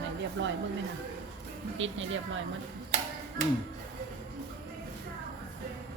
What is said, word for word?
ให้เรียบร้อยมึงเลยนะติดให้เรียบร้อยหมดอืม